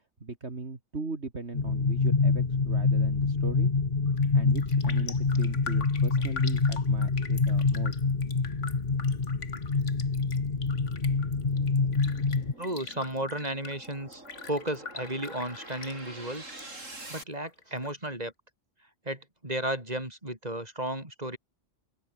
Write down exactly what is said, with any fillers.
becoming too dependent on visual effects rather than the story, and which animated film do you personally admire the most? True, some modern animations focus heavily on stunning visuals but lack emotional depth. Yet there are gems with a strong story.